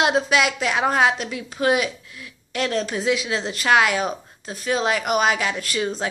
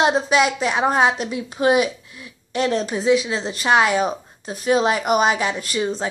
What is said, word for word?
the fact that I don't have to be put in a position as a child to feel like, oh, I got to choose. Like,